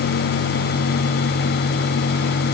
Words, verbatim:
(no speech)